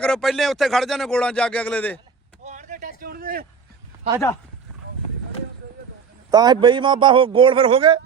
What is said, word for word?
ਕਰੋ ਪਹਿਲੇ ਉੱਥੇ ਖੜ ਜਾਣੇ ਗੋਲਾਂ ਜਾ ਕੇ ਅਗਲੇ ਦੇ ਆ ਜਾ ਤਾਂ ਬੇਈਮਾਨ ਬਾ ਗੋਲ ਫਿਰ ਹੋ ਗਏ।